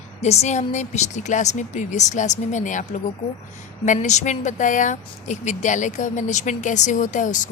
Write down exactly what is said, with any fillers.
जैसे हमने पिछली क्लास में प्रीवियस क्लास में मैंने आप लोगों को मैनेजमेंट बताया, एक विद्यालय का मैनेजमेंट कैसे होता है उसको